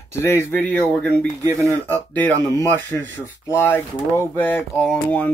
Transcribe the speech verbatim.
Today's video, we're going to be giving an update on the Mushroom Supply Grow Bag all-in-one